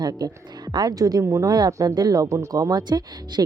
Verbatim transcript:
থাকে। আর যদি মনে হয় আপনাদের লবণ কম আছে সেই